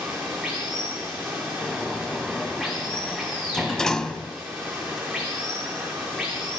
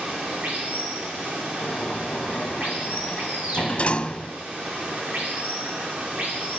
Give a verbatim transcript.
(no speech)